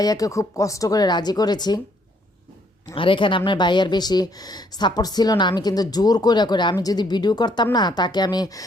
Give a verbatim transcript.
ভাইয়াকে খুব কষ্ট করে রাজি করেছি। আর এখানে আপনার ভাইয়ার বেশি সাপোর্ট ছিল না, আমি কিন্তু জোর করে করে আমি যদি ভিডিও করতাম না তাকে আমি